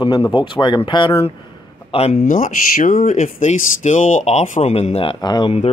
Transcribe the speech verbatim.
them in the Volkswagen pattern. I'm not sure if they still offer them in that. Um,